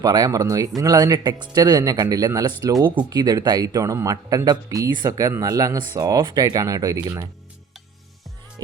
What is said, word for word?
പറയാൻ മറന്നുപോയി, നിങ്ങൾ അതിൻ്റെ ടെക്സ്ചർ തന്നെ കണ്ടില്ലേ, നല്ല സ്ലോ കുക്ക് ചെയ്തെടുത്ത ഐറ്റമാണ്. മട്ടൻ്റെ പീസൊക്കെ നല്ല അങ്ങ് സോഫ്റ്റ് ആയിട്ടാണ് കേട്ടോ ഇരിക്കുന്നത്.